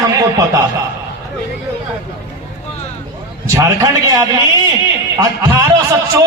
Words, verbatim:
हमको पता है। झारखंड के आदमी अठारह सौ